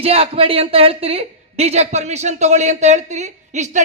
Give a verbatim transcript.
DJ ಹಾಕಬೇಡಿ ಅಂತ ಹೇಳ್ತೀರಿ, ಡಿಜೆ ಪರ್ಮಿಷನ್ ತಗೊಳ್ಳಿ ಅಂತ ಹೇಳ್ತೀರಿ, ಇಷ್ಟ